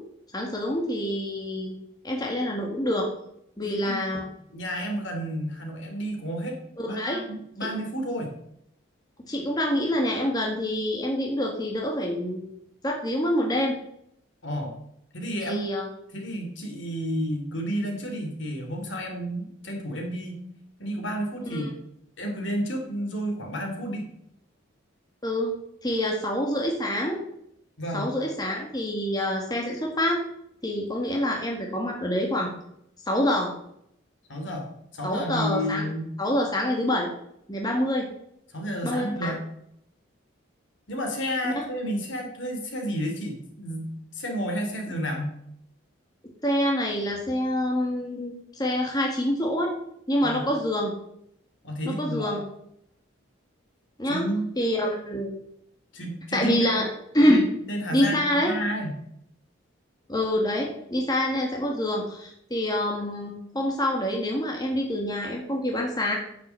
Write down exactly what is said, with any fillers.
Sáng sớm thì em chạy lên Hà Nội cũng được, vì Ừ, là nhà em gần Hà Nội, em đi có hết ừ ba đấy, ba mươi chị phút thôi. chị cũng đang nghĩ là nhà em gần thì em nghĩ cũng được, thì đỡ phải dắt díu mất một đêm. Ồ, thế thì em, Thì ờ, thế thì chị cứ đi lên trước đi, thì hôm sau em tranh thủ em đi. Em đi có ba mươi phút thì ừ, em cứ lên trước rồi khoảng ba mươi phút đi. ừ thì ờ, sáu rưỡi sáng sáu Vâng, rưỡi sáng thì ờ, xe sẽ xuất phát, thì có nghĩa là em phải có mặt ở đấy khoảng sáu giờ. sáu giờ. sáu sáu giờ thì giờ sáng sáu giờ sáng ngày thứ bảy, ngày ba mươi sáu giờ ba mươi sáng được. tháng Nhưng mà xe nhé. thuê mình xe thuê xe gì đấy chị? Xe ngồi hay xe giường nằm? Xe này là xe um, xe hai chín chỗ ấy, nhưng mà nó có Ờ, giường, ờ thế nó thì có được. giường nhá. Chứ Thì um, chứ, chứ tại đi vì lên, là lên lên Hà đi Giang xa đấy, xa ấy. ừ đấy, đi xa nên sẽ có giường. Thì um, hôm sau đấy nếu mà em đi từ nhà em không kịp ăn sáng